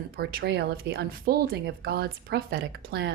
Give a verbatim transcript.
portrayal of the unfolding of God's prophetic plan.